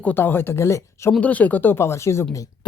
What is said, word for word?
কোথাও হয়তো গেলে সমুদ্র সৈকতেও পাওয়ার সুযোগ নেই।